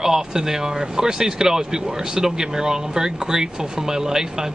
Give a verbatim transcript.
often they are. Of course, things could always be worse, so don't get me wrong. I'm very grateful for my life. I'm